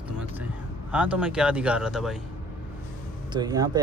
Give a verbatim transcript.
समझते हैं। हाँ तो मैं क्या दिखा रहा था भाई, तो यहाँ पे